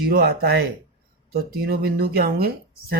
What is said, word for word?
zero आता है तो तीनों बिंदु क्या होंगे,